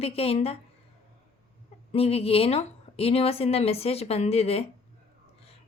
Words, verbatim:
ನಂಬಿಕೆಯಿಂದ ನೀವೀಗೇನೋ ಯೂನಿವರ್ಸಿಂದ ಮೆಸೇಜ್ ಬಂದಿದೆ,